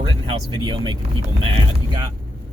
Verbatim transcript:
Rittenhouse video making people mad. You got